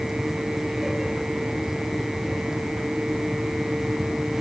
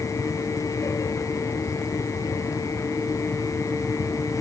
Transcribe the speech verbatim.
(no speech)